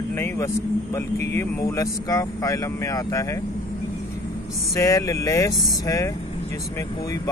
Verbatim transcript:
नहीं बस बल्कि ये मोलस्का फाइलम में आता है। सेल लेस है जिसमें कोई